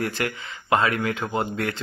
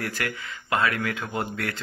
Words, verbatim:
দিয়েছে পাহাড়ি মেঠো পথ বেয়ে